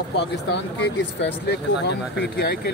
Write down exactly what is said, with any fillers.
पाकिस्तान के इस फैसले को हम पीटीआई के